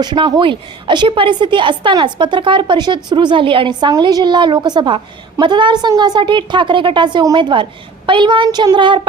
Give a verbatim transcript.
घोषणा होईल अशी परिस्थिती असतानाच पत्रकार परिषद सुरू झाली आणि सांगली जिल्हा लोकसभा मतदारसंघासाठी ठाकरे गटाचे उमेदवार पैलवान चंद्रहार